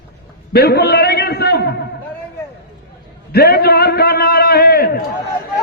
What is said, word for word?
बिल्कुल लड़ेंगे सब। जय जोहार का नारा है।